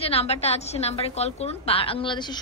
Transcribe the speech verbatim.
যে নাম্বারটা আছে সেই নাম্বারে কল করুন। বাংলাদেশের